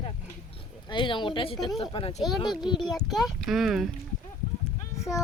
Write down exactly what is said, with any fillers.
Ayun ang utas ito pa na chicken. Hmm.